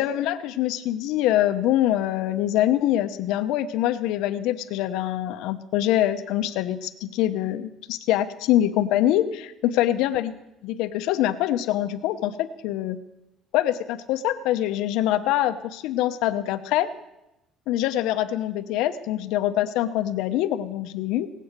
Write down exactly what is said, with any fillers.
même là que je me suis dit, euh, bon, euh, les amis, euh, c'est bien beau. Et puis moi, je voulais valider parce que j'avais un, un projet, comme je t'avais expliqué, de tout ce qui est acting et compagnie. Donc, il fallait bien valider quelque chose. Mais après, je me suis rendu compte, en fait, que ouais, ben, c'est pas trop ça. J'aimerais pas poursuivre dans ça. Donc après, déjà, j'avais raté mon B T S. Donc, je l'ai repassé en candidat libre. Donc, je l'ai eu.